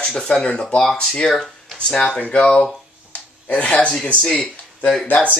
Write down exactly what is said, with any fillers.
defender in the box here, snap and go. And as you can see, the, that